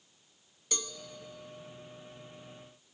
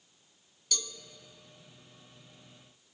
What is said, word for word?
(no speech)